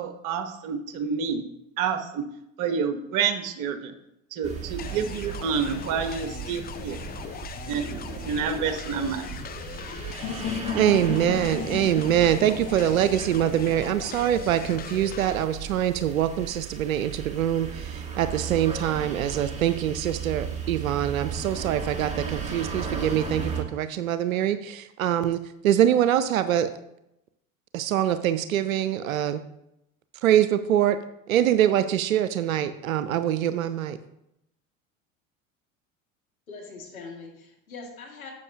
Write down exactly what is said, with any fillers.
awesome to me, awesome for your grandchildren to, to give you honor while you're still here. And, and I rest my mind. Amen. Amen. Thank you for the legacy, Mother Mary. I'm sorry if I confused that. I was trying to welcome Sister Renee into the room at the same time as a thanking Sister Yvonne. And I'm so sorry if I got that confused. Please forgive me. Thank you for correction, Mother Mary. Um, does anyone else have a, a song of thanksgiving, a praise report, anything they'd like to share tonight? Um, I will yield my mic. Blessings, family. Yes, I have